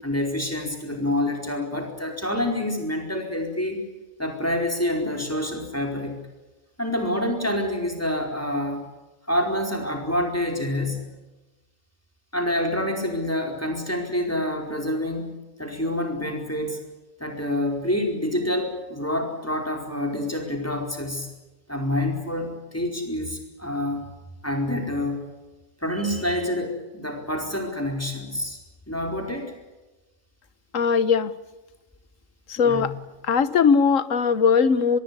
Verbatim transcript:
and efficiency to the knowledge of, but the challenge is mental healthy, the privacy and the social fabric. And the modern challenging is the uh, hormones and advantages, and the electronics will the constantly the preserving that human benefits, that uh, pre-digital broad thought of uh, digital detoxes, the mindful teach is uh, and that uh, potentialized the person connections. You know about it? Uh, yeah. Yeah. So as the more uh, world moves